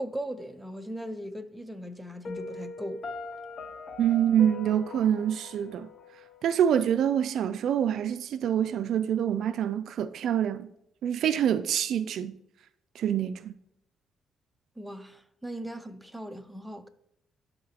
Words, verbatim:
够够的，然后现在一个一整个家庭就不太够。嗯，有可能是的。但是我觉得我小时候，我还是记得我小时候觉得我妈长得可漂亮了，就是非常有气质，就是那种。哇，那应该很漂亮，很好看。